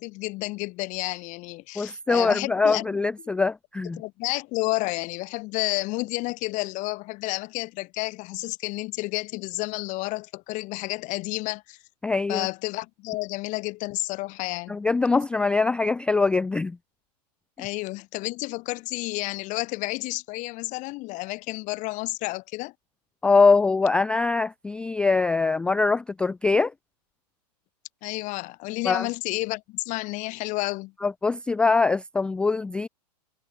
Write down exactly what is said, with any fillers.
لطيف جدا جدا يعني يعني والصور بقى باللبس ده ترجعك لورا يعني. بحب مودي انا كده اللي هو بحب الاماكن ترجعك تحسسك ان انت رجعتي بالزمن لورا، تفكرك بحاجات قديمه، ايوه فبتبقى حاجه جميله جدا الصراحه يعني. بجد مصر مليانه حاجات حلوه جدا. ايوه. طب انت فكرتي يعني اللي هو تبعدي شويه مثلا لاماكن بره مصر او كده؟ اه هو انا في مره رحت تركيا. ايوه قولي لي ف- عملتي ايه بقى، اسمع ان هي حلوه قوي. بصي بقى اسطنبول دي